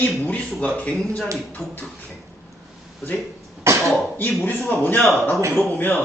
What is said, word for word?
이 무리수가 굉장히 독특해. 그지? 어, 이 무리수가 뭐냐라고 물어보면